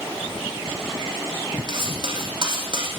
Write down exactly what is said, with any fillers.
(no speech)